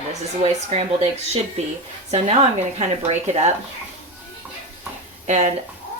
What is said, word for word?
This is the way scrambled eggs should be. So now I'm going to kind of break it up. And